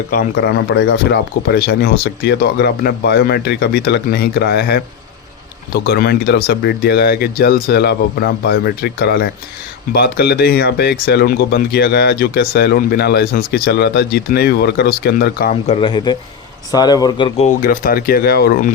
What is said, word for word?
काम कराना पड़ेगा, फिर आपको परेशानी हो सकती है। तो अगर आपने बायोमेट्रिक अभी तक नहीं कराया है तो गवर्नमेंट की तरफ से अपडेट दिया गया है कि जल्द से जल्द आप अपना बायोमेट्रिक करा लें। बात कर लेते हैं, यहाँ पे एक सैलून को बंद किया गया है जो कि सैलून बिना लाइसेंस के चल रहा था। जितने भी वर्कर उसके अंदर काम कर रहे थे सारे वर्कर को गिरफ्तार किया गया और उन